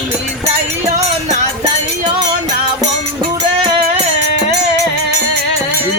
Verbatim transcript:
যাইও না যাইও না বন্ধুরে